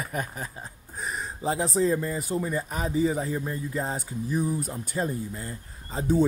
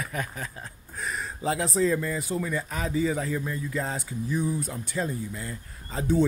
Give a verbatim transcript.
Like I said, man, so many ideas out here, man, you guys can use. I'm telling you, man. I do it.